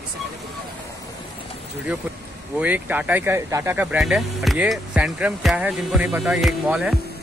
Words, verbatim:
जूडियो वो एक टाटा का टाटा का ब्रांड है और ये सेंट्रम क्या है जिनको नहीं पता, ये एक मॉल है।